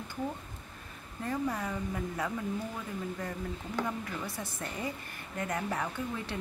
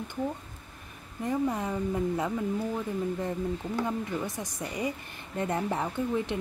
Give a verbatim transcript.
thuốc. Nếu mà mình lỡ mình mua thì mình về mình cũng ngâm rửa sạch sẽ để đảm bảo cái quy trình